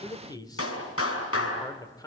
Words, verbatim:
Philippines, the Department of